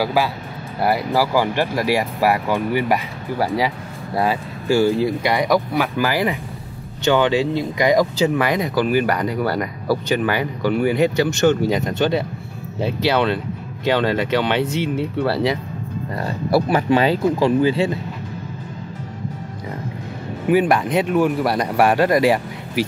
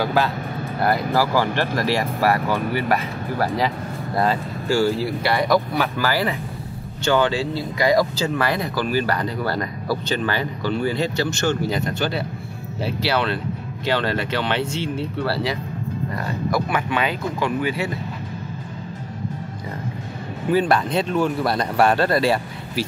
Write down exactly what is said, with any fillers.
các bạn. Đấy, nó còn rất là đẹp và còn nguyên bản các bạn nhé. Đấy, từ những cái ốc mặt máy này cho đến những cái ốc chân máy này còn nguyên bản này các bạn này. Ốc chân máy này còn nguyên hết chấm sơn của nhà sản xuất đấy. Đấy, keo này, này. Keo này là keo máy zin đấy các bạn nhé. Đấy, ốc mặt máy cũng còn nguyên hết này. Đấy, nguyên bản hết luôn các bạn ạ, và rất là đẹp. Vì